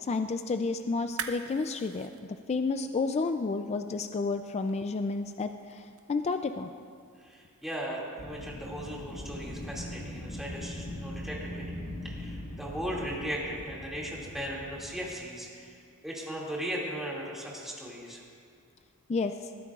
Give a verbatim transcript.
Scientists study atmospheric chemistry there. The famous ozone hole was discovered from measurements at Antarctica. Yeah, you mentioned the ozone hole story is fascinating. You know, scientists you know, detected it. The World Trade Reactor and the nation's ban you know, C F Cs. It's one of the rare environmental success stories. Yes,